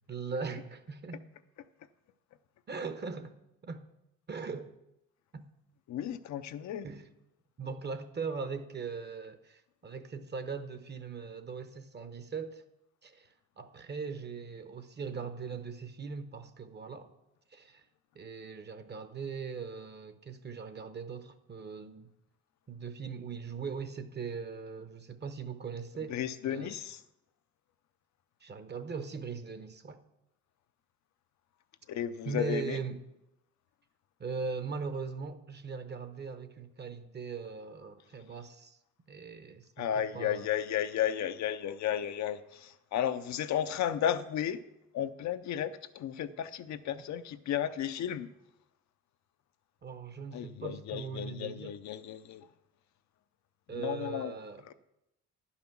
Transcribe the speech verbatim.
لا. Oui, continuez. Donc l'acteur avec, euh, avec cette saga de films euh, d'O S S cent dix-sept. Après, j'ai aussi regardé l'un de ses films parce que voilà. Et j'ai regardé, euh, qu'est-ce que j'ai regardé d'autre euh, de films où il jouait? Oui, c'était, euh, je sais pas si vous connaissez. Brice de euh, Nice. j'ai regardé aussi Brice de Nice, ouais. Et vous avez aimé? Mais euh, malheureusement, je l'ai regardé avec une qualité euh, très basse et ce n'était Aïe, aïe, pas. aïe, aïe, aïe, aïe, aïe, aïe, aïe, aïe, aïe. Alors, vous êtes en train d'avouer en plein direct que vous faites partie des personnes qui piratent les films. Alors, je ne sais Aïe, pas ce aïe, que vous aïe, venez aïe, de aïe, dire. aïe, aïe, aïe, aïe. Non, non, non. Euh,